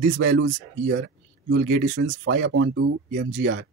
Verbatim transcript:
these values here, you will get students five upon two M G R.